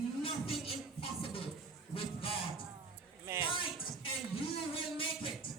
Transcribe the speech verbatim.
nothing impossible with God. Amen. Fight and you will make it.